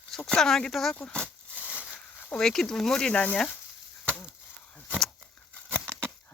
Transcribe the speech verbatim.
속상하기도 하고. 어, 왜 이렇게 눈물이 나냐?